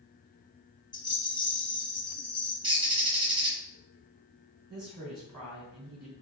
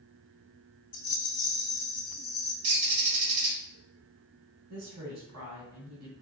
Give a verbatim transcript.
This hurt his pride, and he did